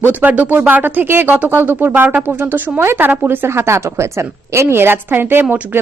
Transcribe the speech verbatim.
বুধবার দুপুর বারোটা থেকে গতকাল দুপুর বারোটা পর্যন্ত সময়ে তারা পুলিশের হাতে আটক হয়েছেন। এ নিয়ে রাজধানীতে মোট